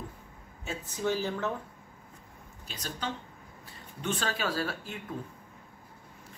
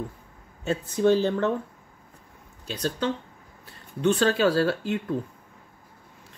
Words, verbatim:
H C by lambda one कह सकता हूं। दूसरा क्या हो जाएगा ई टू